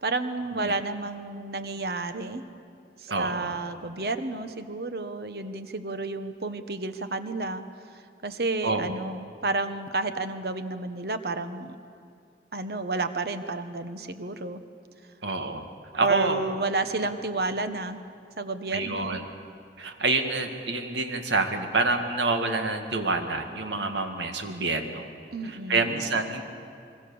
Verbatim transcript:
Parang wala namang nangyayari sa Oo. gobyerno siguro, yun din siguro yung pumipigil sa kanila. Kasi ano, Oo. parang kahit anong gawin naman nila parang ano, wala pa rin parang gano'n siguro. Oo, ako Or wala silang tiwala na sa gobyerno. Ayun. Ayun na yun din ang sa'kin, eh, parang nawawalan na ng tiwala yung mga mamamayan sa gobyerno. Kaya minsan Mm.